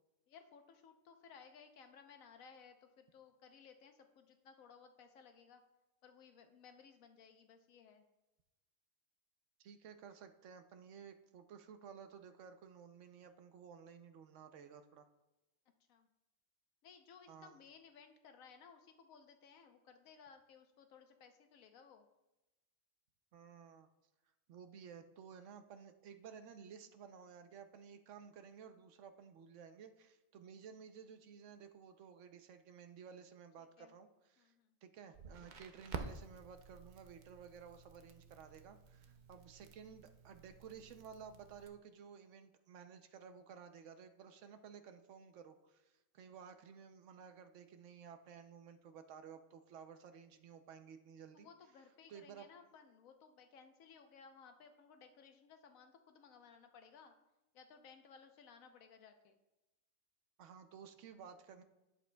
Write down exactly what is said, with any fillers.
यार फोटोशूट तो फिर आएगा ही, कैमरामैन आ रहा है तो फिर तो कर ही लेते हैं सब कुछ, जितना थोड़ा बहुत पैसा लगेगा। पर वही मेमोरीज बन जाएगी, बस ये है। ठीक है, कर सकते हैं अपन ये। एक फोटोशूट वाला तो देखो यार, कोई नोन में नहीं है अपन को, वो ऑनलाइन ही ढूंढना रहेगा थोड़ा। अच्छा, नहीं जो इसका हाँ। मेन इवेंट कर रहा है ना उसी को बोल देते हैं, वो कर देगा, कि उसको थोड़े से पैसे ही तो लेगा वो। हाँ, वो भी है तो है ना, अपन एक बार है ना लिस्ट बनाओ यार, क्या अपन एक काम करेंगे और दूसरा अपन भूल जाएंगे। तो मेजर मेजर जो चीजें हैं देखो, वो तो हो गए डिसाइड, कि मेहंदी वाले से मैं बात ठीक है। कर रहा हूँ। हम्म हम्म ठीक है, केटरिंग वाले से मैं बात कर दूंगा, वेटर वगैरह वो सब अरेंज करा देगा। हम्म। अब सेकंड, डेकोरेशन वाला आप बता रहे हो कि जो इवेंट मैनेज कर रहा है वो करा देगा, तो एक बार उससे ना पहले कंफर्म करो, कहीं वो आखिरी में मना कर दे कि नहीं आपने एंड मोमेंट पे बता रहे हो, अब तो फ्लावर्स अरेंज नहीं हो पाएंगे इतनी तो जल्दी। वो तो घर पे ही तो एक बार करेंगे आप। ना अपन, वो तो कैंसिल ही हो गया, वहां पे अपन को डेकोरेशन का सामान तो खुद मंगवाना पड़ेगा, या तो टेंट वालों से लाना पड़ेगा जाके। हाँ, तो उसकी भी बात करनी।